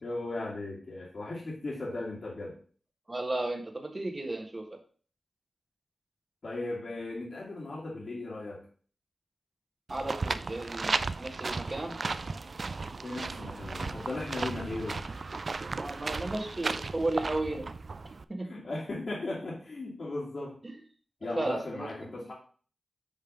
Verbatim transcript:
جو يعني كيف وحشني كثير صدقني انت بجد. والله وانت، طب ما تيجي كده نشوفك. طيب آه، نتقابل النهارده بالليل، ايه رايك؟ على طول ال- نفس المكان. في نفس المكان ولا احنا لينا غيره؟ ما ما ما مشي هو اللي ناويين. بالظبط. يلا خلاص اقفل معاك، انت اصحى.